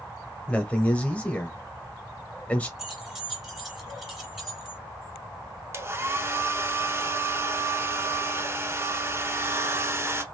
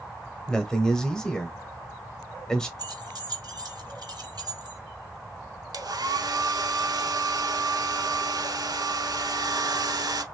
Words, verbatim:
Nothing is easier. And she,